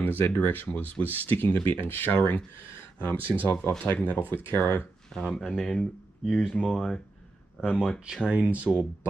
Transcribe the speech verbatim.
And the Z direction was was sticking a bit and shuddering um, since I've, I've taken that off with Kero, um, and then used my uh, my chainsaw